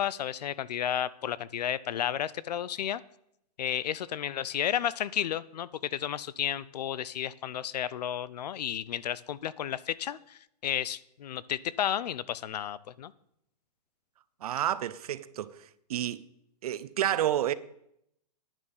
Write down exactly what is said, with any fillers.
a veces de cantidad, por la cantidad de palabras que traducía. Eh, eso también lo hacía. Era más tranquilo, ¿no? Porque te tomas tu tiempo, decides cuándo hacerlo, ¿no? Y mientras cumplas con la fecha, es, no te, te pagan y no pasa nada, pues, ¿no? Ah, perfecto. Y eh, claro, eh,